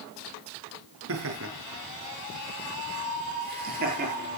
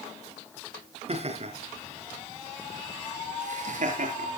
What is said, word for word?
(no speech)